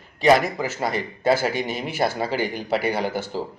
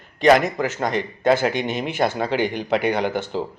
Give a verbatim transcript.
की अनेक प्रश्न आहेत, त्यासाठी नेहमी शासनाकडे हेलपाटे घालत असतो.